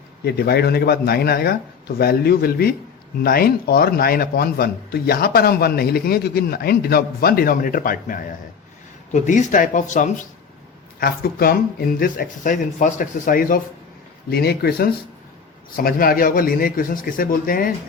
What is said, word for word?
ये डिवाइड होने के बाद नाइन आएगा, तो वैल्यू विल बी नाइन और नाइन अपॉन वन। तो यहां पर हम वन नहीं लिखेंगे क्योंकि नाइन वन डिनोमिनेटर पार्ट में आया है। तो these type of sums have to come in this exercise, in first exercise of linear equations. समझ में आ गया होगा लीनियर इक्वेशंस किसे बोलते हैं,